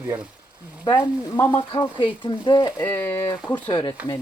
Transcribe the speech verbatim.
diyelim. Ben Mama Kalk Eğitim'de e, kurs öğretmeniyim.